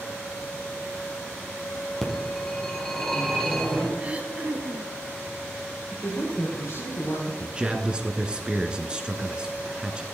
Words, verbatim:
Jabbed us with their spears and struck us hatchet.